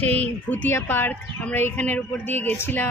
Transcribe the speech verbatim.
সেই ভুতিয়া পার্ক আমরা এখানের উপর দিয়ে গেছিলাম।